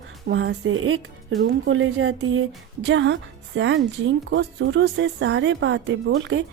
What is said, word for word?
वहाँ से एक रूम को ले जाती है जहाँ सैन जिंग को शुरू से सारे बातें बोल के